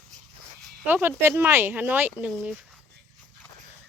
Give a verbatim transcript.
ก็เพิ่นเป็นใหม่ค่ะน้อยหนึ่งนี่